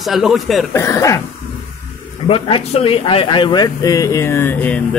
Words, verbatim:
a lawyer. But actually, I, I read in, in the